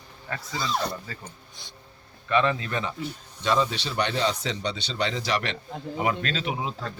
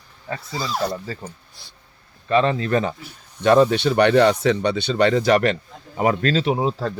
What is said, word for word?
Excellent colour. দেখুন কারা নিবে না, যারা দেশের বাইরে আছেন বা দেশের বাইরে যাবেন, আমার বিনীত অনুরোধ থাকবে